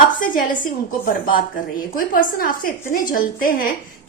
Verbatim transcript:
अब से जेलसी उनको बर्बाद कर रही है। कोई पर्सन आपसे इतने जलते हैं